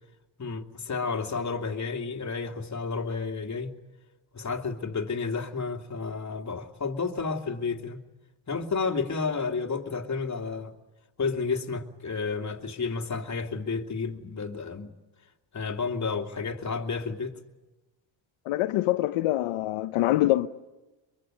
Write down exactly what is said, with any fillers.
مم. ساعة ولا ساعة إلا ربع جاي رايح وساعة إلا ربع جاي، وساعات بتبقى الدنيا زحمة، ففضلت ألعب في البيت يعني. يعني كنت تلعب قبل كده رياضات بتعتمد على وزن جسمك، آه، ما تشيل مثلا حاجة في البيت، تجيب آه، بامب أو حاجات تلعب بيها في البيت؟ انا جات لي فتره كده كان عندي ضمك،